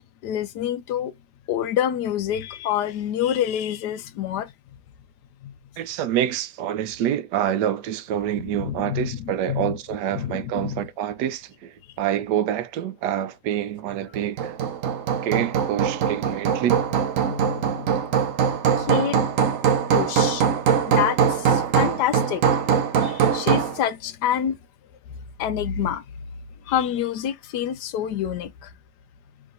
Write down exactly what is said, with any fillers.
listening to older music or new releases more? It's a mix, honestly. I love discovering new artists, but I also have my comfort artist I go back to. I've been on a big Kate Bush kick lately. Kate Bush. That's fantastic. She's such an enigma. Her music feels so unique.